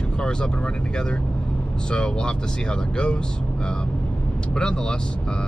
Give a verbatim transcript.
two cars up and running together. So we'll have to see how that goes. Um, but nonetheless, uh,